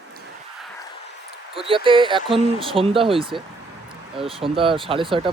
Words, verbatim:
কোরিয়াতে এখন সন্ধ্যা হয়েছে, সন্ধ্যা সাড়ে ছয়টা